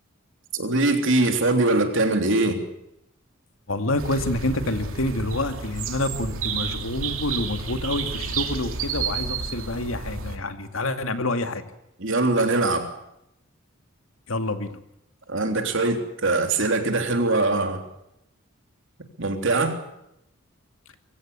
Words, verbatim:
صديقي فاضي ولا بتعمل ايه؟ والله كويس انك انت كلمتني دلوقتي، لان انا كنت مشغول ومضغوط قوي في الشغل وكده، وعايز افصل باي حاجه. يعني تعالى نعمله اي حاجه. يلا نلعب. يلا بينا. عندك شوية أسئلة كده حلوة ممتعة.